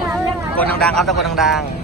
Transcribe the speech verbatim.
กดดังๆเอาตะโกนดังๆ